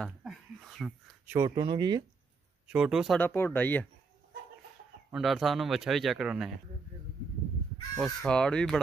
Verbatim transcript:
छोटू नूं की है छोटू साडा भोडा ही है। हुण डॉक्टर साहब नूं बच्चा भी चेक कराने। और साड़ भी बड़ा